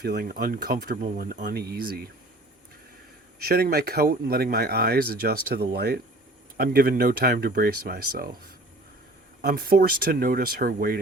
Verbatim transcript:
feeling uncomfortable and uneasy. Shedding my coat and letting my eyes adjust to the light, I'm given no time to brace myself. I'm forced to notice her waiting.